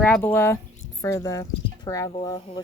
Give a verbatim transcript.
parabola for the parabola.